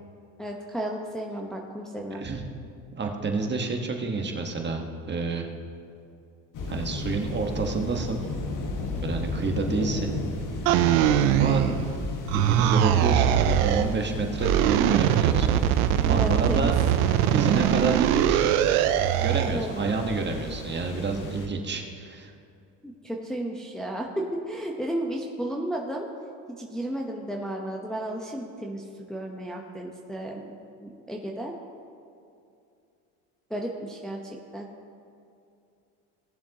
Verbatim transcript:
Evet, kayalık sevmiyorum. Bak, kum seviyorum. Akdeniz'de şey çok ilginç mesela. Ee, hani suyun ortasındasın. Böyle hani kıyıda değilsin. Ama dibini görebiliyorsun. Böyle on beş metre dibini görebiliyorsun. Manzarada dizine kadar göremiyorsun. Ayağını göremiyorsun. Yani biraz ilginç. Kötüymüş ya. Dediğim gibi hiç bulunmadım. Hiç girmedim de Marmara'da. Ben alışım temiz su görmeye Akdeniz'de, Ege'de. Garipmiş gerçekten.